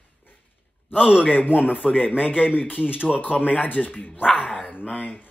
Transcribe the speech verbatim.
Love that woman for that, man. Gave me the keys to her car, man. I just be riding, man.